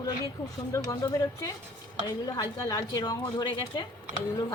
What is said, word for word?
এগুলো দিয়ে খুব সুন্দর গন্ধ বেরোচ্ছে আর এগুলো হালকা লালচে রঙও ধরে গেছে। এগুলো